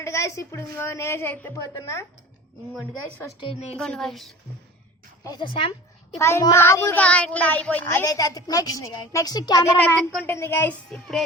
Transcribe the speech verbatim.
guys, ఇప్పుడు ఇంకో nails అయితే పోతున్నా. ఇంకోండి guys, ఫస్ట్ నేల్స్ guys. అయితే సామ్ ఇప్పుడు మామూలుగా ఇట్లా అయిపోయింది. అదే తట్టుకుంటుంది guys. నెక్స్ట్ నెక్స్ట్ కెమెరా తట్టుకుంటుంది guys. ఇప్పుడు